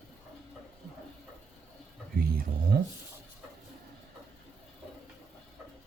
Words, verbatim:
위로